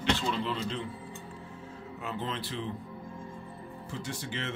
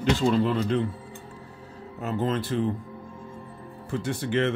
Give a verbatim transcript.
This is what I'm going to do. I'm going to put this together.